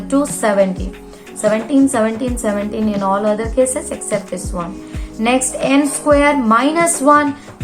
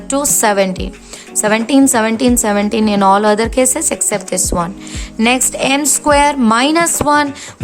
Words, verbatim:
to seventeen. seventeen, seventeen, seventeen in all other cases except this one. Next, n square minus one.